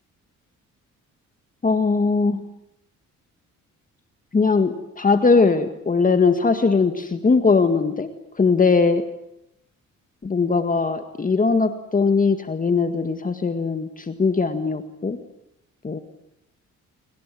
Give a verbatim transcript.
어, 그냥 다들 원래는 사실은 죽은 거였는데, 근데 뭔가가 일어났더니 자기네들이 사실은 죽은 게 아니었고, 뭐,